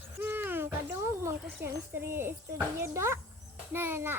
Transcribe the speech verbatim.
Hmm, kadang mau ke siang istri istri dia dak. Nah, nah,